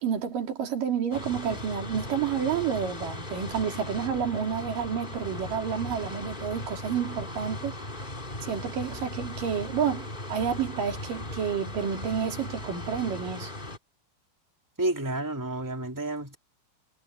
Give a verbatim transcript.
y no te cuento cosas de mi vida como que al final no estamos hablando de verdad. Entonces, en cambio, si apenas hablamos una vez al mes, pero ya que hablamos, hablamos de todo y cosas importantes, siento que, o sea, que, que bueno, hay amistades que, que permiten eso y que comprenden eso. Sí, claro, no, obviamente hay amistades